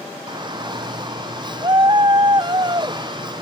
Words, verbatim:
(no speech)